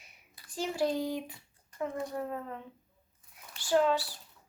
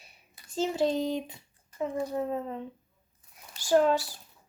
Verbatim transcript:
Всім привіт! Що ж,